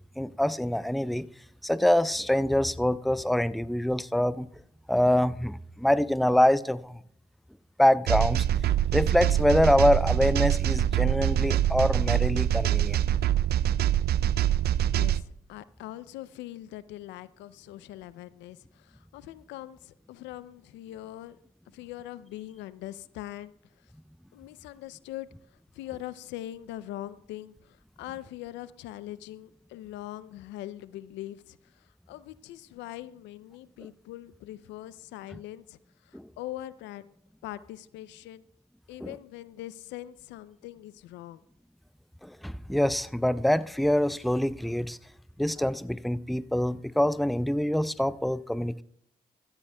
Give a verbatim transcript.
in us in any way, such as strangers, workers, or individuals from uh, marginalized backgrounds, reflects whether our awareness is genuinely or merely convenient. Yes, I also feel that a lack of social awareness often comes from fear, fear of being understand, misunderstood, fear of saying the wrong thing, or fear of challenging long-held beliefs, uh, which is why many people prefer silence over pra- participation, even when they sense something is wrong. Yes, but that fear slowly creates distance between people because when individuals stop uh, communicating,